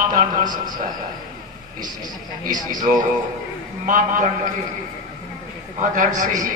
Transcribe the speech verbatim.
मापदंड हो सकता है। इस इस दो मापदंड के आधार से ही